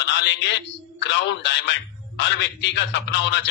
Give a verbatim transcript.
बना लेंगे crown diamond हर व्यक्ति का सपना होना चाहिए।